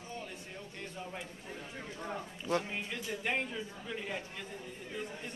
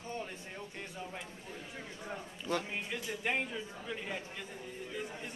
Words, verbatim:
Call and say, okay, it's all right to pull the trigger. Well, I mean, is the danger really that? Is it? Is, is, is